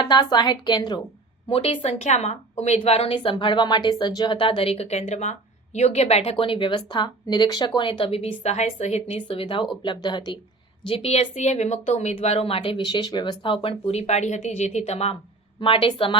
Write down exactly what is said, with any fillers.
ના સાહીઠ કેન્દ્રો મોટી સંખ્યામાં ઉમેદવારોને સંભાળવા માટે સજ્જ હતા। દરેક કેન્દ્રમાં યોગ્ય બેઠકોની વ્યવસ્થા, નિરીક્ષકો અને તબીબી સહાય સહિતની સુવિધાઓ ઉપલબ્ધ હતી। જીપીએસસીએ વિમુક્ત ઉમેદવારો માટે વિશેષ વ્યવસ્થાઓ પણ પૂરી પાડી હતી, જેથી તમામ માટે સમાન